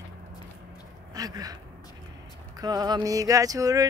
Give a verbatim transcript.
아이고, 거미가 줄을